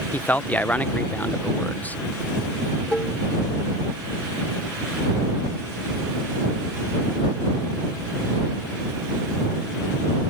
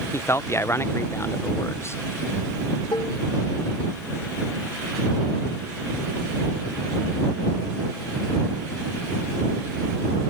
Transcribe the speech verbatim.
He felt the ironic rebound of her words.